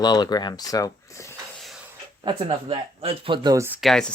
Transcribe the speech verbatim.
parallelogram. So that's enough of that. Let's put those guys